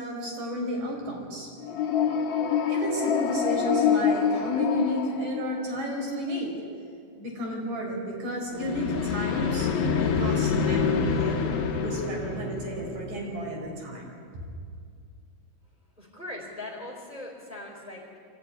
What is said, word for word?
Store the outcomes. Even simple decisions like how many unique indoor tiles do we need become important because unique tiles cost memory was very limited for Game Boy at the time. Of course, that also sounds like